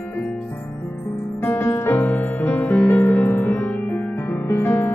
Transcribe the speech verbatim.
(no speech)